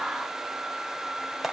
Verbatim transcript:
(no speech)